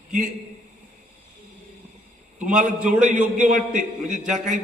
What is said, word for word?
की तुम्हाला जेवढं योग्य वाटते, म्हणजे ज्या काही